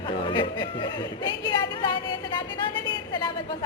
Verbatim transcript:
Thank you, Ate Janet. Sa natin, Salamat po sa